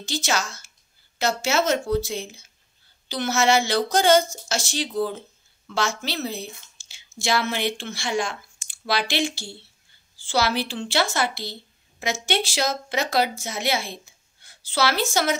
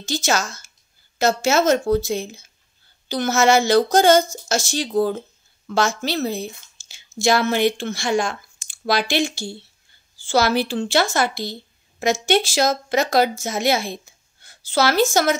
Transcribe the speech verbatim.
तिच्या टप्प्यावर पोचेल. तुम्हाला लवकरच अशी गोड बातमी मिळेल ज्यामुळे तुम्हाला वाटेल की स्वामी तुमच्यासाठी प्रत्यक्ष प्रकट झाले आहेत. स्वामी समर्थ